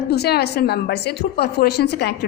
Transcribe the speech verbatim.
दूसरे vessel member से through perforation से कनेक्टेड